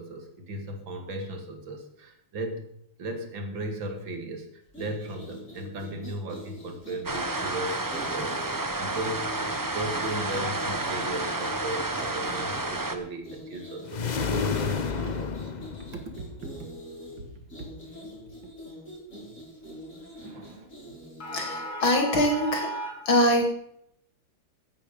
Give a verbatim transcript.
success. It is the foundation of success. Let let's embrace our failures, learn from them, and continue working confidently towards our goals. Because those who learn from failure also are the ones who truly achieve success. I think I